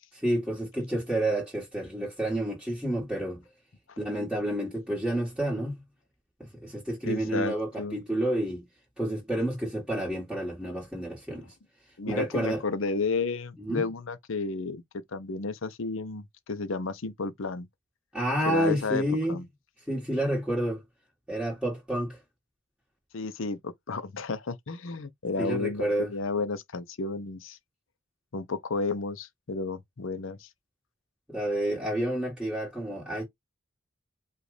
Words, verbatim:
Sí, pues es que Chester era Chester, lo extraño muchísimo, pero lamentablemente pues ya no está, ¿no? Se se está escribiendo un nuevo Exacto. capítulo y pues esperemos que sea para bien para las nuevas generaciones. Me Mira que me recuerda, acordé de, de ujú. una que, que también es así, mm, que se llama Simple Plan, que era de Ay, esa época. sí, sí, sí la recuerdo. Era pop punk, Sí, sí, Pop Punk. sí Era la un, recuerdo. tenía buenas canciones, un poco emos, pero buenas. La de, había una que iba como, ay,